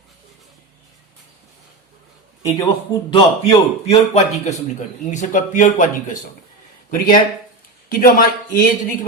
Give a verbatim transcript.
এইটো হ'ব শুদ্ধ পিয়ৰ পিয়ৰ কোৱাড্ৰিকেশ্যন বুলি কয় ইংলিছত কয় পিয়ৰ কোৱাড্ৰিকেশ্যন গতিকে কিন্তু আমাৰ এ যদি